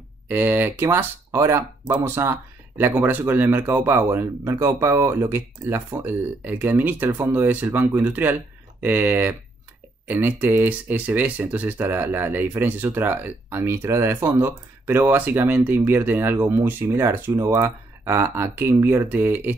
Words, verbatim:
Eh, ¿Qué más? Ahora vamos a la comparación con el Mercado Pago. En el Mercado Pago lo que es la, el, el que administra el fondo es el Banco Industrial. Eh, en este es S B S, entonces está la, la, la diferencia, es otra administradora de fondo, pero básicamente invierte en algo muy similar. Si uno va a, a qué invierte